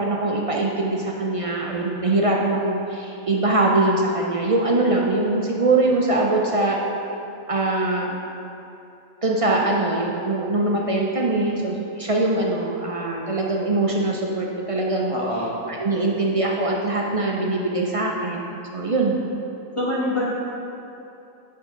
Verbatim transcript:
Paano kong ipaintindi sa kanya or nahirapan akong ibahagi yun sa kanya. Yung ano lang, yung siguro yung sa abot sa, ah, dun sa ano, yung nung nung namatayan kami, so siya yung ano, ah, talagang emotional support ko, talagang, Oo. ah, iniintindi ako at lahat na binibigay sa'kin. So yun. So maliban